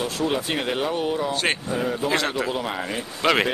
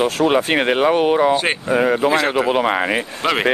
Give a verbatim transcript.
sulla fine del lavoro, sì, eh, domani esatto. o dopodomani.